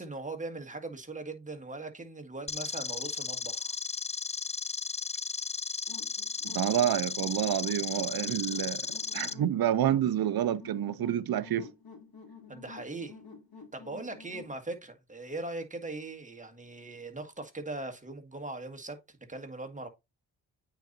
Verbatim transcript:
إن هو بيعمل الحاجة بسهولة جدًا، ولكن الواد مثلًا مولود في المطبخ. إمم، إمم، إمم. على رأيك والله العظيم هو ال بقى مهندس بالغلط كان المفروض يطلع شيف. ده حقيقي. طب باقول لك إيه، ما فكرة، إيه رأيك كده إيه يعني نخطف كده في يوم الجمعة والّا يوم السبت نكلم الواد مروان